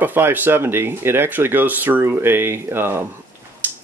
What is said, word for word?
a five seventy, it actually goes through a um,